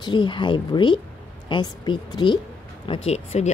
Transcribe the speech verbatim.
three hybrid S P three. Okay, so dia